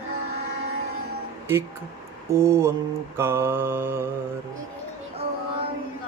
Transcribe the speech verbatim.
ਇੱਕ ਓੰਕਾਰ।